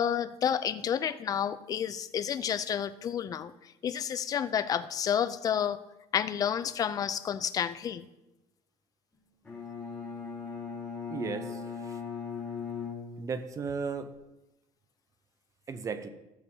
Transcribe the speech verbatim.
Uh, the internet now is isn't just a tool now. It's a system that observes the and learns from us constantly. Yes, that's uh, exactly.